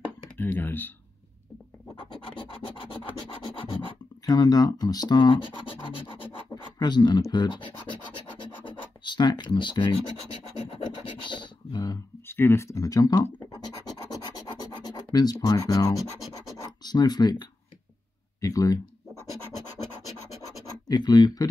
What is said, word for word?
Here he goes. Calendar and a star, present and a pud, stack and a skate, uh, ski lift and a jump up, mince pie bell, snowflake, igloo, igloo pudding.